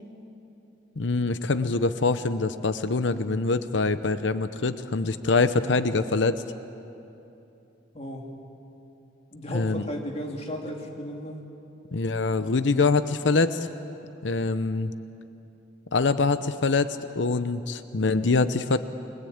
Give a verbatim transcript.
Hm, ich könnte mir sogar vorstellen, dass Barcelona gewinnen wird, weil bei Real Madrid haben sich drei Verteidiger verletzt. Oh, die Ähm, Hauptverteidiger, so Startelf-Spieler, ne? ja, Rüdiger hat sich verletzt, ähm, Alaba hat sich verletzt und Mendy hat sich verletzt.